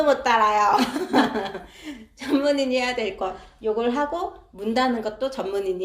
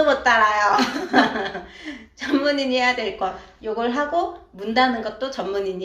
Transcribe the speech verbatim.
못 따라요. 전문인이 해야 될 것 요걸 하고 문 닫는 것도 전문인이